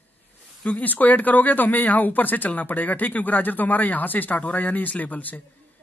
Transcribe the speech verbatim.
क्योंकि इसको ऐड करोगे तो हमें यहाँ ऊपर से चलना पड़ेगा, ठीक, क्योंकि राइजर तो हमारा यहाँ से स्टार्ट हो रहा है यानी इस लेवल से।